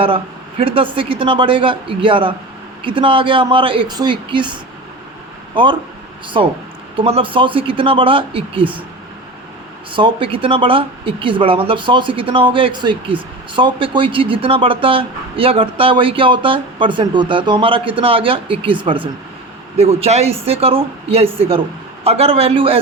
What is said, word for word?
ग्यारह, फिर दस से कितना बढ़ेगा ग्यारह, कितना आ गया हमारा एक सौ इक्कीस और सौ, तो मतलब सौ से कितना बढ़ा इक्कीस, सौ पे कितना बढ़ा इक्कीस बढ़ा, मतलब सौ से कितना हो गया एक सौ इक्कीस। सौ पे कोई चीज़ जितना बढ़ता है या घटता है वही क्या होता है परसेंट होता है, तो हमारा कितना आ गया इक्कीस परसेंट। देखो चाहे इससे करो या इससे करो, अगर वैल्यू